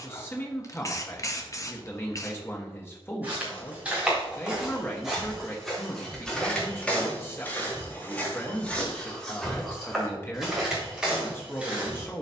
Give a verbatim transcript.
To Simeon Carfax, if the lean face one is full style, they can arrange for a great community to enjoy itself. His friends looked at Carfax suddenly appearing. That's Robin and Sawyer.